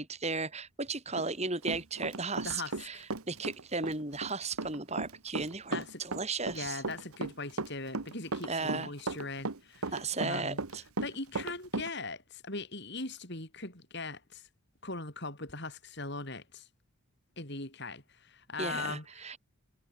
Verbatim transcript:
their, what do you call it? You know, the outer, the husk. The husk. They cooked them in the husk on the barbecue, and they were that's delicious. A, yeah, that's a good way to do it because it keeps uh, all the moisture in. That's um, it. But you can get, I mean, it used to be you couldn't get corn on the cob with the husk still on it in the U K. Um, yeah.